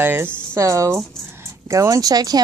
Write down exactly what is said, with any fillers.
So go and check him